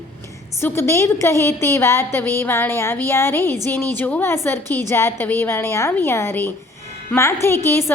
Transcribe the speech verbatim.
સુખદેવ કહે તે વાત વેવાણે આવ્યા રે, જેની જોવા સરખી જાત વેવાણે આવ્યા રે. માથે કેસ